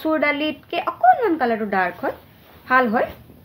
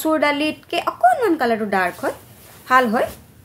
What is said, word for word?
চুৰ ডালিতকে অকণমান কালাৰটো ডাৰ্ক হয় ভাল হয়